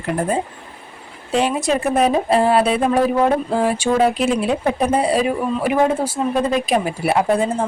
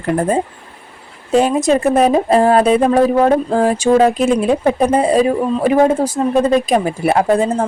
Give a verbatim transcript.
ചേർക്കേണ്ടത്. തേങ്ങ ചേർക്കുന്നതിന് അതായത് നമ്മൾ ഒരുപാട് ചൂടാക്കിയില്ലെങ്കിൽ പെട്ടെന്ന് ഒരു ഒരുപാട് ദിവസം നമുക്കത് വെക്കാൻ പറ്റില്ല. അപ്പോൾ അതിന്